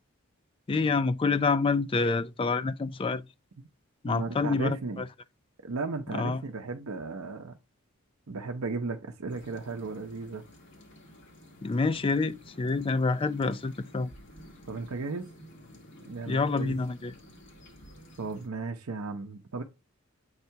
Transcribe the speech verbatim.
ايه يا عم كل ده عمال ت- تطلع لنا كام سؤال؟ ما انت معطلني بقى عارفني. بس. لا، ما انت اه. عارفني بحب بحب اجيب لك اسئله كده حلوه ولذيذه. ماشي، يا ريت يا ريت، انا بحب اسئلتك فعلا. طب انت جاهز؟ نعمل يلا بينا، كويز. انا جاي. طب ماشي يا عم. طب